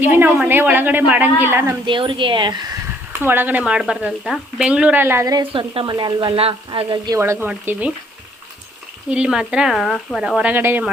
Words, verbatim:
EV ನಾವು ಮನೆ ಒಳಗಡೆ ಮಾಡಂಗಿಲ್ಲ, ನಮ್ಮ ದೇವ್ರಿಗೆ ಒಳಗಡೆ ಮಾಡಬಾರ್ದಂತ. ಬೆಂಗಳೂರಲ್ಲಾದರೆ ಸ್ವಂತ ಮನೆ ಅಲ್ವಲ್ಲ, ಹಾಗಾಗಿ ಒಳಗೆ ಮಾಡ್ತೀವಿ. ಇಲ್ಲಿ ಮಾತ್ರ ಹೊರ ಹೊರಗಡೆ